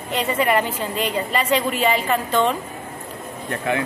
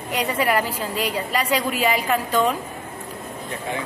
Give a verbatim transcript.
Esa será la misión de ellas, la seguridad del cantón. Y acá